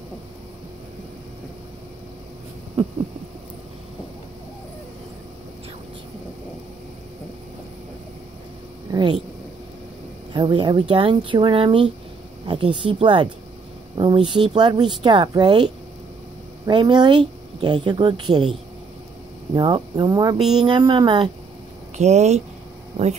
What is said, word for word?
Alright. Are we, are we done chewing on me? I can see blood. When we see blood, we stop, right? Right, Millie? That's a good kitty. Nope, no more beating on Mama. Okay? Once